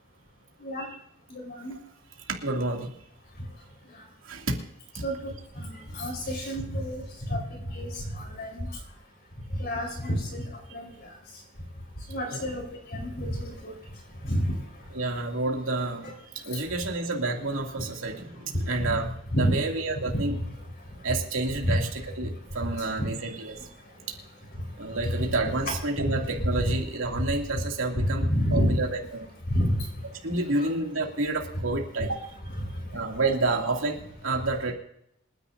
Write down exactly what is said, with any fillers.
Yeah, good morning. Good morning. So, to, um, our session two's topic is online class versus offline class. So, what's your opinion? Which is good? Yeah, about the education is a backbone of a society, and uh, the way we are learning has changed drastically from uh, recent years. Uh, like with advancement in the technology, the online classes have become popular and uh, extremely during the period of COVID time, uh, while the offline uh, the tra-